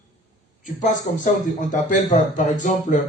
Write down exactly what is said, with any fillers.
Tu passes comme ça, on t'appelle par, par exemple